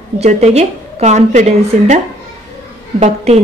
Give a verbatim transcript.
ಜೊತೆಗೆ ಕಾನ್ಫಿಡೆನ್ಸ್ ಇಂದ ಭಕ್ತಿ